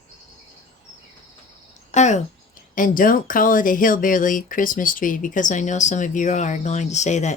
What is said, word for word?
Oh, and don't call it a hillbilly Christmas tree, because I know some of you are going to say that.